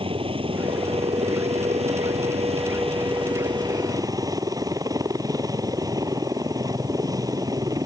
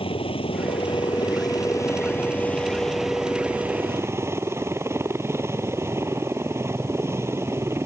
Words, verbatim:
(no speech)